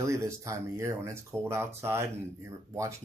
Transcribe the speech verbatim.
This time of year when it's cold outside and you're watching